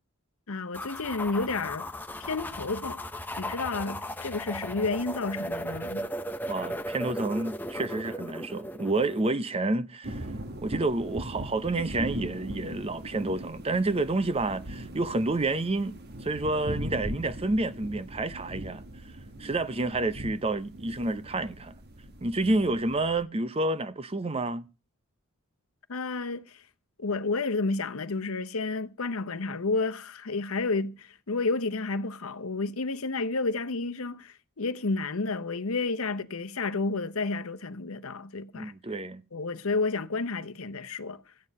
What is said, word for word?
啊，我最近有点儿偏头痛，你知道这个是什么原因造成的吗？啊，偏头疼确实是很难受。我我以前我记得我好好多年前也也老偏头疼，但是这个东西吧有很多原因，所以说你得你得分辨分辨，排查一下，实在不行还得去到医生那儿去看一看。你最近有什么，比如说哪儿不舒服吗？啊，我我也是这么想的，就是先观察观察，如果还还有一如果有几天还不好，我因为现在约个家庭医生也挺难的，我约一下得给下周或者再下周才能约到，最快。嗯，对。我我所以我想观察几天再说。